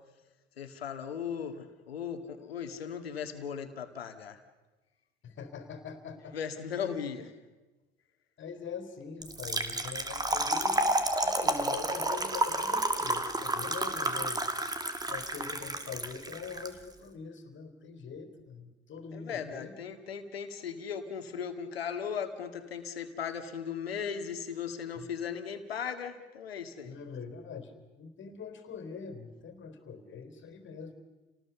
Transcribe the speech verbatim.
Você fala, ô, ô, oi, se eu não tivesse boleto para pagar. Tivesse, não ia. Mas é assim, rapaz. Não tem jeito, todo é verdade, tem, tem, tem que seguir, ou com frio ou com calor, a conta tem que ser paga fim do mês, e se você não fizer, ninguém paga, então é isso aí. Não é verdade? Não tem pra onde correr, não tem pra onde correr, é isso aí mesmo.